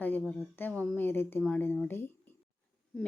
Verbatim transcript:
ಸಾಫ್ಟಾಗಿ ಬರುತ್ತೆ. ಒಮ್ಮೆ ಈ ರೀತಿ ಮಾಡಿ ನೋಡಿ.